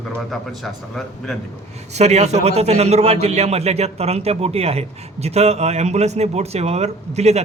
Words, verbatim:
संदर्भात आपण शासनाला विनंती करू. सर, यासोबतच नंदुरबार जिल्ह्यामधल्या ज्या तरंगत्या बोटी आहेत जिथं ॲम्ब्युलन्सने बोट सेवावर दिले जाते